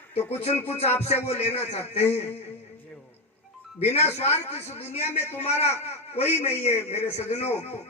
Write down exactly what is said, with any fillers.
तो कुछ न कुछ आपसे वो लेना चाहते हैं। बिना स्वार्थ इस दुनिया में तुम्हारा कोई नहीं है मेरे सज्जनों।